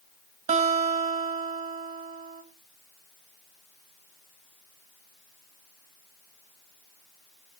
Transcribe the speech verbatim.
(no speech)